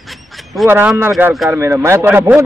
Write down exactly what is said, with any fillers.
तू आराम नाल गल कर मेरा मैं तोड़ा बहुत